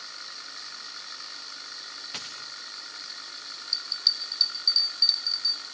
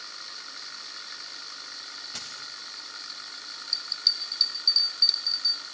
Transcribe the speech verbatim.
(no speech)